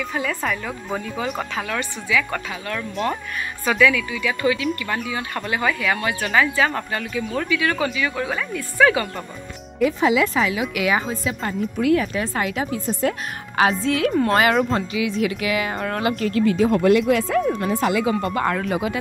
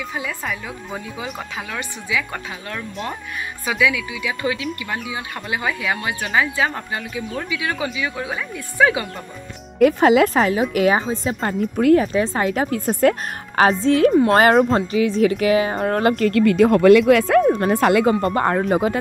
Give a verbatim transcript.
এফালে চাই লওক বনি গ'ল কঁঠালৰ চুজে কঁঠালৰ মদ চ' দেন এইটো এতিয়া থৈ দিম কিমান দিনত খাবলৈ হয় সেয়া মই জনাই যাম আপোনালোকে মোৰ ভিডিঅ'টো কণ্টিনিউ কৰি গ'লে নিশ্চয় গম পাব এইফালে চাই লওক এয়া হৈছে পানীপুৰি ইয়াতে চাৰিটা পিচ আছে আজি মই আৰু ভণ্টিৰ যিহেতুকে আৰু অলপ কি কি ভিডিঅ' হ'বলৈ গৈ আছে মানে চালে গম পাব আৰু লগতে